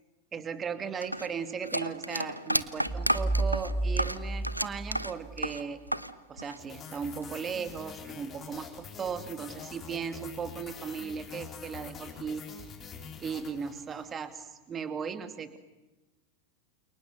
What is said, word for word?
Eso creo que es la diferencia que tengo, o sea, me cuesta un poco irme a España porque, o sea, sí está un poco lejos, es un poco más costoso, entonces sí pienso un poco en mi familia que, que la dejo aquí y, y no sé, o sea, s- me voy, no sé,